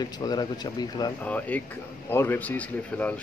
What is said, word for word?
वगैरह कुछ अभी फिलहाल एक और वेब सीरीज के लिए फिलहाल